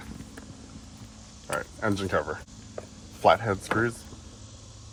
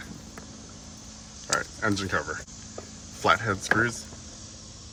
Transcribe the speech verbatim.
All right, engine cover. Flathead screws.